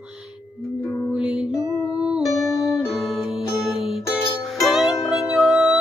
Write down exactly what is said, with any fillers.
Luli, luli.